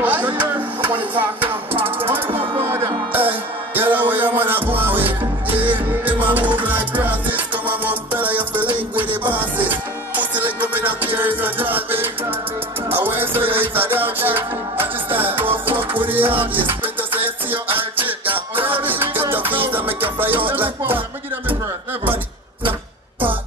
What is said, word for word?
I want to talk to them, talk to them. Hey, get away, I'm gonna go away. Yeah, in my move like grasses. Come on, one fella, you feel link with the bosses. Pussy like me, not care if you're driving. I went so you it's a down shit. I just start to fuck with the artist. Better say see your art shit. Got thirty, got the visa, make you fly out like pop. Let me get on me first, never.